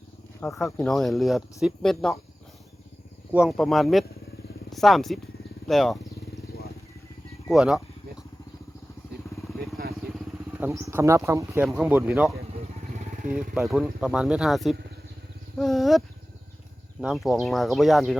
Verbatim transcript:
คักๆพี่น้องเนี่ยเรือสิบเมตรเนาะกว้างประมาณเมตรสามสิบได้หรอกว่าเนาะเมตรสิบเมตรห้าสิบคำนับคำแคมข้างบนพี่เนาะที่ไปพุ่นประมาณเมตรห้าสิบน้ำฟองมาก็บ่ย่านพี่น้อง